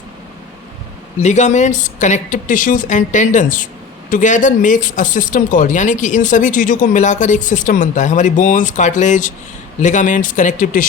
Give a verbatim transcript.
ligaments, connective tissues and tendons together makes a system called, यानी कि इन सभी चीज़ों को मिलाकर एक सिस्टम बनता है. हमारी bones, cartilage, ligaments, connective tissue